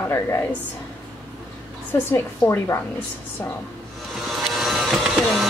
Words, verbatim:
Butter, guys. It's supposed to make forty brownies, so getting